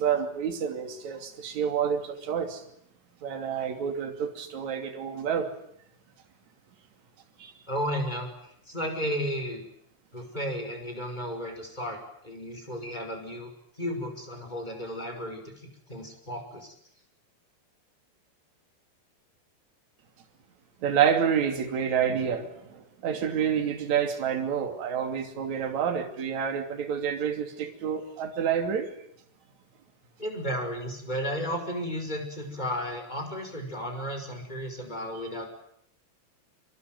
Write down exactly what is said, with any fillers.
Well, reason is just the sheer volumes of choice. When I go to a bookstore, I get overwhelmed. Oh, I know. It's like a buffet and you don't know where to start. You usually have a few, few books on hold in the library to keep things focused. The library is a great idea. I should really utilize mine more. I always forget about it. Do you have any particular genres you stick to at the library? It varies, but I often use it to try authors or genres I'm curious about without